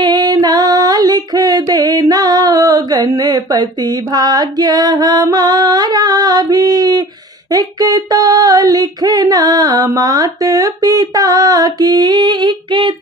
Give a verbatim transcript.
ना लिख देना ओ गणपति भाग्य हमारा भी, एक तो लिखना मात पिता की, एक